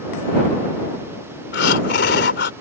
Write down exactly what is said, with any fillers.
(no speech)